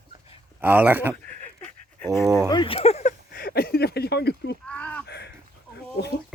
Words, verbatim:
เอาละครับโอ้ไอ้จะไปย้อนกู